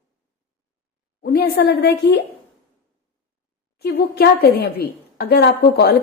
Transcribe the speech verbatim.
उन्हें ऐसा लग रहा है कि कि वो क्या करें अभी। अगर आपको कॉल